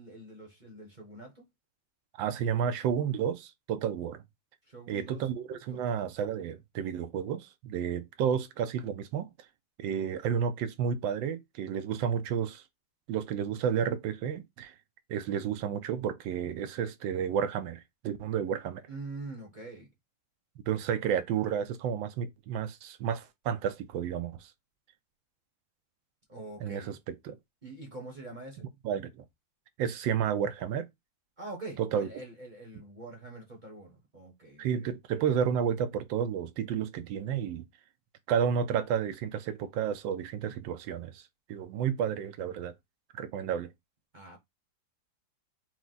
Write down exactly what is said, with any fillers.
el, de los, el del Shogunato. Ah, se llama Shogun dos Total War. Eh, Shogun Total dos. War es una saga de, de videojuegos, de todos casi lo mismo. Eh, hay uno que es muy padre, que les gusta mucho, los que les gusta el R P G, es, les gusta mucho porque es este de Warhammer, del mundo de Warhammer. Mm, ok. Entonces hay criaturas, es como más, mi- más, más fantástico, digamos, Ok. en ese aspecto. ¿Y, y cómo se llama ese? Padre, ¿no? Ese se llama Warhammer Ah, ok. Total El, War. el, el, el Warhammer Total War. Ok, Sí, ok. te, te puedes dar una vuelta por todos los títulos que tiene y cada uno trata de distintas épocas o distintas situaciones. Digo, muy padre, la verdad, recomendable. Ah,